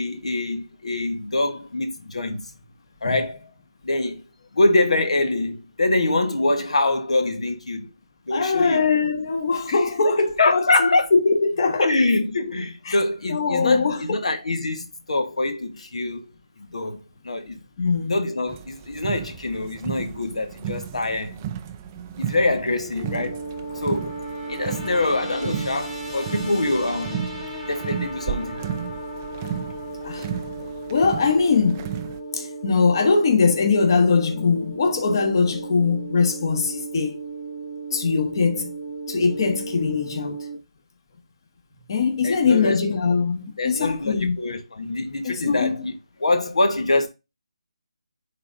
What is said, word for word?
a a dog meat joint, all right, then go there very early, tell them you want to watch how dog is being killed. They will show you. Uh, what is that? So it, it's not No. it's not an easy stuff for you to kill a dog. No, it, Hmm. dog is not it's, it's not a chicken, or it's not a goat that you just tie. It's very aggressive, right? So in that scenario, I don't know, shark, but people will um definitely do something. Well, I mean, no, I don't think there's any other logical. What other logical response is there to your pet, to a pet killing a child? Eh? Is there There's any no response. logical? There's no Exactly. logical response. The, the truth is that Exactly. you, what what you just